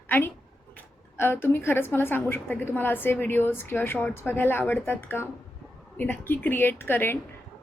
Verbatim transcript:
आणि तुम्ही खरंच मला सांगू शकता की तुम्हाला असे व्हिडिओज किंवा शॉर्ट्स बघायला आवडतात का? मी नक्की क्रिएट करेन.